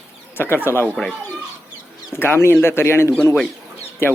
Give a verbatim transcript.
ચક્કર ચલાવવું પડે. ગામની અંદર કરિયાણાની દુકાન હોય